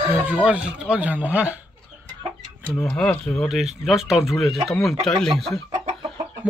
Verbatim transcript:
主要是我讲的哈，就那哈，主要的要是当初的，他们摘零食。